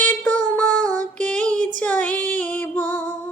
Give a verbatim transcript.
তোমাকেই চাইব।